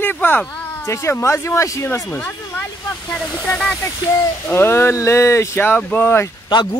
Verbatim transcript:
lollipop चेशे मज यवान शीनस मज ओले शाबाश ता